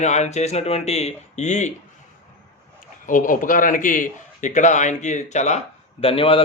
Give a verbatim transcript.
ఆయన చేసినటువంటి ఈ ఉపకారానికి ఇక్కడ ఆయనకి చాలా ధన్యవాదాలు